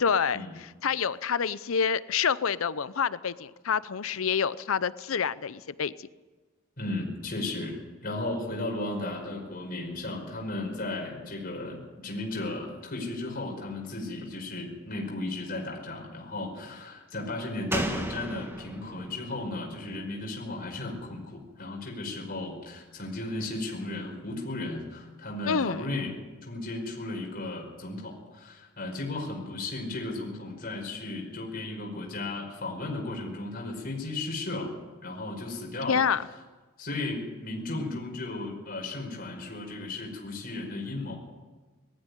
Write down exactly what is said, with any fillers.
对，它有它的一些社会的文化的背景，它同时也有它的自然的一些背景。嗯，确实。然后回到卢旺达的国民上，他们在这个殖民者退去之后，他们自己就是内部一直在打仗。然后在八十年代短暂的平和之后呢，就是人民的生活还是很困苦。然后这个时候，曾经的那些穷人、胡图人，他们好不容嗯易中间出了一个总统。呃，结果很不幸，这个总统在去周边一个国家访问的过程中，他的飞机失事了，然后就死掉了。天啊，所以民众中就呃盛传说这个是图西人的阴谋。